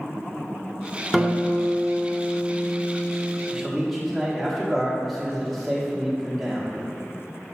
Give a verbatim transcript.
You shall meet Tuesday night after dark, as soon as it is safe for me to go down.